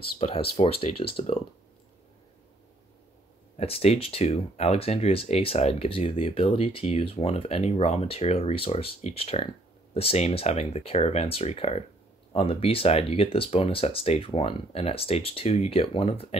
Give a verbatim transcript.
but has four stages to build. At stage two, Alexandria's A side gives you the ability to use one of any raw material resource each turn, the same as having the Caravansary card. On the B side, you get this bonus at stage one, and at stage two you get one of any